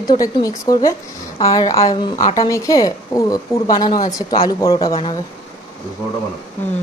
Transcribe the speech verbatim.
ওটা একটু মিক্স করবে আর আটা মেখে পুর বানানো আছে, একটু আলু পরোটা বানাবে। আলু পরোটা বানাবে? হুম।